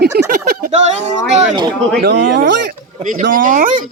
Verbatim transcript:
Doy! Doy! Doy! Doy!